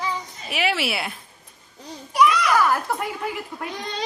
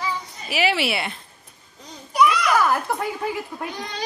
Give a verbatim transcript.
ఏమి